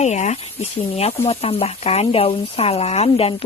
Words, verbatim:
Ya, di sini aku mau tambahkan daun salam dan